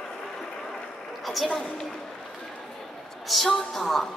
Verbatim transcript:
はちばんショート